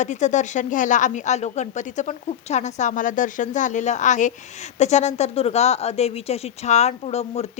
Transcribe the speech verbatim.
गणपतीचं दर्शन घ्यायला आम्ही आलो. गणपतीचं पण खूप छान असं आम्हाला दर्शन झालेलं आहे. त्याच्यानंतर दुर्गा देवीची अशी छान पुढं मूर्ती